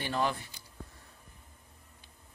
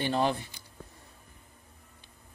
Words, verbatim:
e nove.